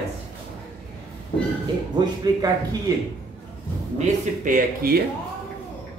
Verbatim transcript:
Vou explicar aqui, nesse pé aqui,